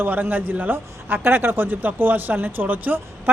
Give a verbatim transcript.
వరంగల్ జిల్లాలో అక్కడక్కడ కొంచెం తక్కువ వర్షాలని చూడొచ్చు.